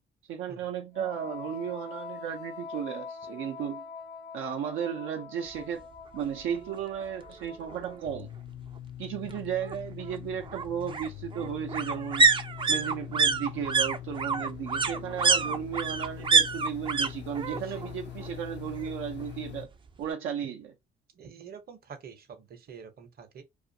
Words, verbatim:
সেখানে অনেকটা ধর্মীয় হানাহানির রাজনীতি চলে আসছে, কিন্তু আহ, আমাদের রাজ্যে সেক্ষেত্রে মানে সেই তুলনায় সেই সংখ্যাটা কম। কিছু কিছু জায়গায় বিজেপির একটা প্রভাব বিস্তৃত হয়েছে, যেমন মেদিনীপুরের দিকে বা উত্তরবঙ্গের দিকে, সেখানে আবার ধর্মীয় হানাহানিটা একটু দেখবেন বেশি, কারণ যেখানে বিজেপি সেখানে ধর্মীয় রাজনীতি এটা ওরা চালিয়ে যায়। এ- এরকম থাকেই, সব দেশে এরকম থাকে।